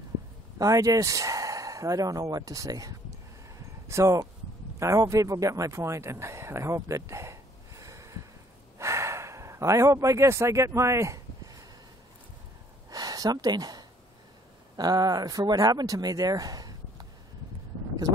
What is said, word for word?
I just, I don't know what to say. So, I hope people get my point, and I hope that, I hope, I guess, I get my, something, uh, for what happened to me there.